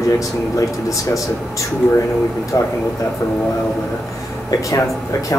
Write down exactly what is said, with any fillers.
And I'd like to discuss a tour. I know we've been talking about that for a while, but a camp, a camp